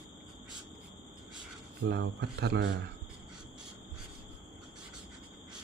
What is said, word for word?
เราพัฒนา